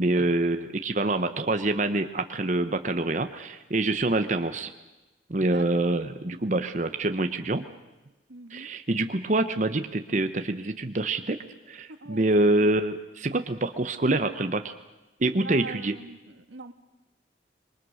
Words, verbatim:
mais euh, équivalent à ma troisième année après le baccalauréat, et je suis en alternance. Et, euh, du coup, bah, je suis actuellement étudiant. Mhm. Et du coup, toi, tu m'as dit que tu as fait des études d'architecte, mais euh, c'est quoi ton parcours scolaire après le bac? Et où tu as Alors, étudié? non.